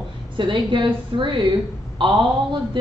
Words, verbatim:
So they go through all of this.